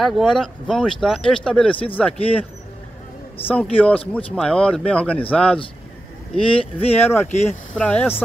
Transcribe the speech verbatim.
Agora vão estar estabelecidos aqui, são quiosques muito maiores, bem organizados, e vieram aqui para essa